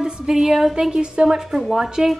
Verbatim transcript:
this video. Thank you so much for watching.